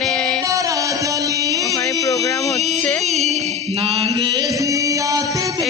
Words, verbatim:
ওখানে প্রোগ্রাম হচ্ছে।